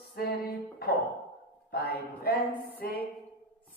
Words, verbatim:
City Pop by Gwen C.